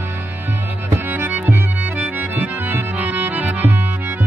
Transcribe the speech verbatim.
(no speech)